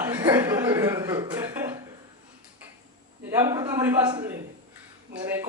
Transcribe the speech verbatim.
Jadi apa pertama dibahas dulu ini? Mengenai